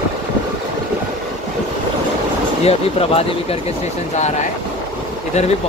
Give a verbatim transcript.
ये अभी प्रभादेवी करके स्टेशन से आ रहा है, इधर भी